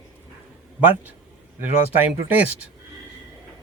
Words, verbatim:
But it was time to taste.